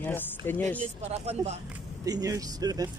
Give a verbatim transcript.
Yes, ten years. ten years para pan ba? ten years.